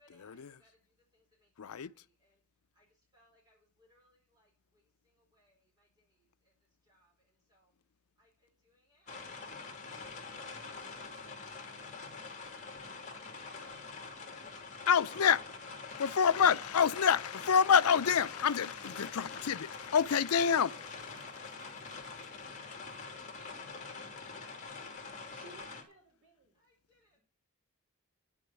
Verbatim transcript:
There it is. Right? And I just felt like I was literally like wasting away my days at this job. And so I've been doing it. Oh, snap. For four months. Oh, snap. For four months. Oh, damn. I'm just, just dropping tidbit. Okay, damn.